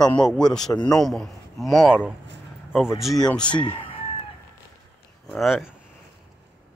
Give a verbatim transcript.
come up with a Sonoma model of a G M C. All right.